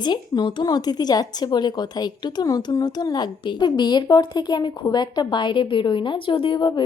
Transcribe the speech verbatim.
যে নতুন অতিথি যাচ্ছে বলে কথা, একটু তো নতুন নতুন লাগবেই। বিয়ের পর থেকে আমি খুব একটা বাইরে বেরোই না, যদিও বা